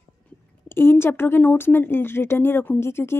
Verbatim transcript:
इन चैप्टरों के नोट्स मैं रिटर्न ही रखूँगी, क्योंकि